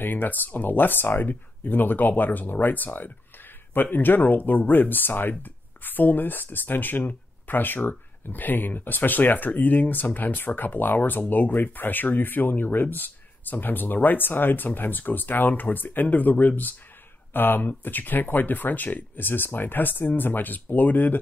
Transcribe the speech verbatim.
pain that's on the left side, even though the gallbladder is on the right side. But in general, the ribs side, fullness, distension, pressure, and pain, especially after eating, sometimes for a couple hours, a low-grade pressure you feel in your ribs, sometimes on the right side, sometimes it goes down towards the end of the ribs, um, that you can't quite differentiate. Is this my intestines? Am I just bloated?